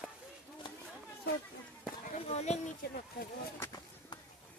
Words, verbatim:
অনেক নিচে রাখতে হবে।